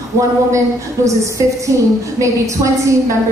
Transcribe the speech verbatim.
One woman loses fifteen, maybe twenty members